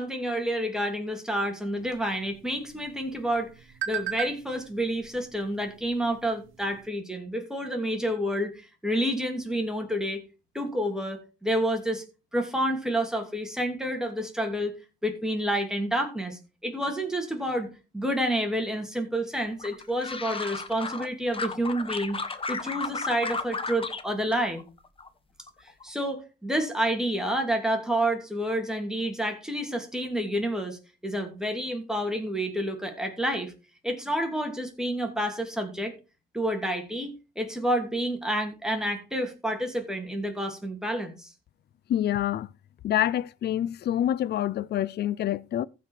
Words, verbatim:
Something earlier regarding the stars and the divine, it makes me think about the very first belief system that came out of that region. Before the major world religions we know today took over, there was this profound philosophy centered of the struggle between light and darkness. It wasn't just about good and evil in a simple sense, it was about the responsibility of the human being to choose the side of the truth or the lie. So, this idea that our thoughts, words, and deeds actually sustain the universe is a very empowering way to look at at life. It's not about just being a passive subject to a deity, it's about being act- an active participant in the cosmic balance. Yeah, that explains so much about the Persian character.